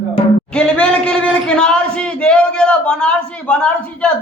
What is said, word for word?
किलबिल किलबिल किनारसी देव गेला बनारसी बनारसीच्या